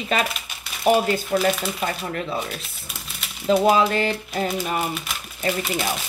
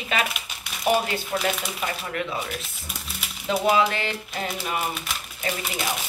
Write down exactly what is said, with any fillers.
We got all this for less than five hundred dollars. The wallet and um, everything else.